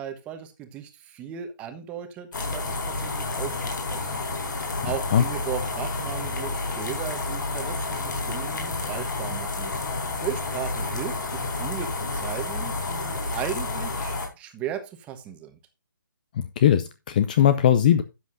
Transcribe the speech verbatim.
halt, weil das Gedicht viel andeutet, was es tatsächlich ausspricht. Auch Ja. Ingeborg Bachmann nutzt Bilder, die verletzliche Stimmungen greifbar machen. Bildsprache hilft, Gefühle zu zeigen, die eigentlich schwer zu fassen sind. Okay, das klingt schon mal plausibel.